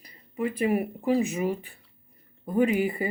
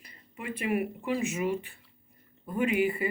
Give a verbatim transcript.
потім кунжут, горіхи.